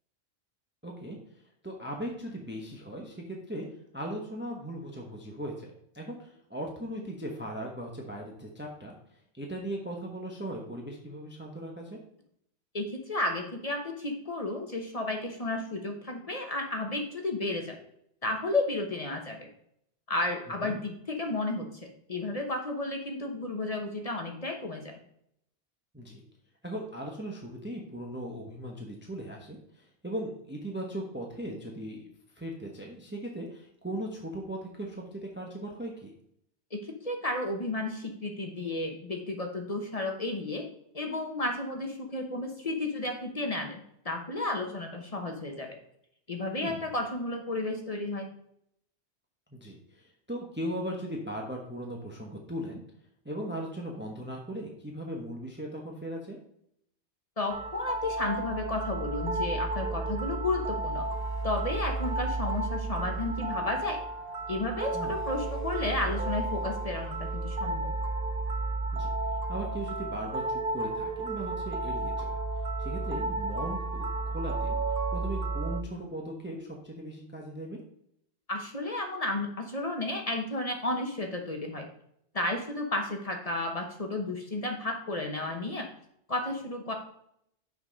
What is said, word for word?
ওকে। তো আবেগ যদি বেশি হয় সেক্ষেত্রে আলোচনা ভুল বোঝাবুঝি হয়ে যায়। এখন অর্থনৈতিক যে ফারাক বা হচ্ছে বাইরের যে চাপটা, এটা নিয়ে কথা বলার সময় পরিবেশ কিভাবে শান্ত রাখা যায়? এক্ষেত্রে আগে থেকে আপনি ঠিক করুন যে সবাইকে শোনার সুযোগ থাকবে, আর আবেগ যদি বেড়ে যায় তাহলে বিরতি নেওয়া যাবে। আর আবার হুম। দিক থেকে মনে হচ্ছে এইভাবে কথা বললে কিন্তু ভুল বোঝাবুঝিটা অনেকটাই কমে যায়। জি। এখন আলোচনার শুরুতেই পুরনো অভিমান যদি চলে আসে এবং ইতিবাচক পথে যদি ফিরতে চাই, সেক্ষেত্রে কোনো ছোট পদক্ষেপ সবচেয়ে কার্যকর হয় কি? এক্ষেত্রে কারো অভিমান স্বীকৃতি দিয়ে, ব্যক্তিগত দোষারোপ এড়িয়ে এবং মাঝে মধ্যে সুখের কোনো স্মৃতি যদি আপনি টেনে আনেন, তাহলে আলোচনাটা সহজ হয়ে যাবে। এভাবেই হুম। একটা গঠনমূলক পরিবেশ তৈরি হয়। জি। তো কেউ আবার যদি বারবার পুরনো প্রসঙ্গ তুলেন এবং আলোচনা বন্ধ না করে কিভাবে মূল বিষয়ে তখন ফেরা যায়? তখন আপনি শান্তভাবে কথা বলুন যে আপনার কথাগুলো গুরুত্বপূর্ণ, তবে এখনকার সমস্যার সমাধান কি ভাবা যায়। এভাবে ছোট হুম। প্রশ্ন করলে আলোচনায় ফোকাস ফেরানোটা কিন্তু সম্ভব। জি। আবার কেউ যদি বারবার চুপ করে থাকে বা হচ্ছে এড়িয়ে চলে, সেক্ষেত্রে মন খো- খোলাতে প্রথমে কোন ছোট পদক্ষেপ সবচেয়ে বেশি কাজে দেবে? আসলে এমন আম- আচরণে এক ধরনের অনিশ্চয়তা তৈরি হয়। তাই শুধু পাশে থাকা বা ছোট দুশ্চিন্তা ভাগ করে নেওয়া নিয়ে কথা শুরু